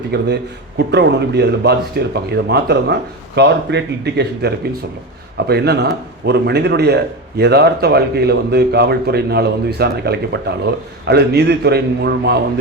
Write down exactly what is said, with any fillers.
பிடிக்கிறது குற்ற உணர்வு இப்படி அதில் பாதிச்சுட்டே இருப்பாங்க. இதை மாத்திரம் தான் கார்ப்பரேட் லிட்டிகேஷன் தெரப்பின்னு சொல்லும். அப்போ என்னென்னா, ஒரு மனிதனுடைய யதார்த்த வாழ்க்கையில் வந்து காவல்துறையினால் வந்து விசாரணை கலைக்கப்பட்டாலோ அல்லது நீதித்துறையின் மூலமாக வந்து